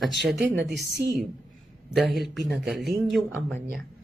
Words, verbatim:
At siya din na-deceive dahil pinagaling yung ama niya.